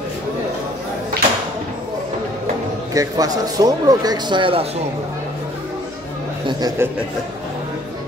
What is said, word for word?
Quer que faça sombra ou quer que saia da sombra?